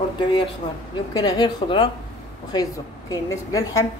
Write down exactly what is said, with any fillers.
برضه هي الخضار، يوم كده غير خضره وخيزه كاين الناس بلا لحم